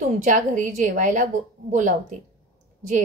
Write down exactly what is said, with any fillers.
तुमच्या घरी जेवायला बो बोलावते. जे